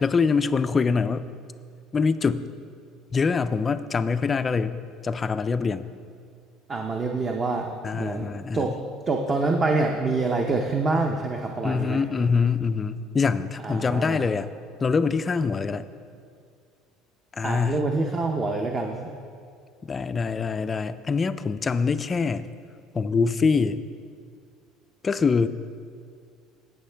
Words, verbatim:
แล้วก็เลยจะมาชวนคุยกันหน่อยว่ามันมีจุดเยอะอะผมก็จำไม่ค่อยได้ก็เลยจะพากันมาเรียบเรียงอ่ามาเรียบเรียงว่าจบจบตอนนั้นไปเนี่ยมีอะไรเกิดขึ้นบ้างใช่ไหมครับประมาณนี้อือฮึอือฮึอย่างผมจำได้เลยอะเราเริ่มกันที่ข้างหัวเลยก็ได้อ่าเริ่มกันที่ข้างหัวเลยแล้วกันได้ได้ได้ได้อันเนี้ยผมจำได้แค่ของลูฟี่ก็คือ